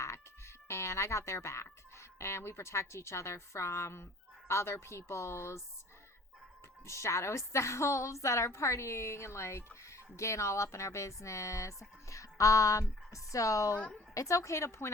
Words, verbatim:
and I got their back. And we protect each other from other people's shadow selves that are partying and, like, getting all up in our business. Um, so it's okay to point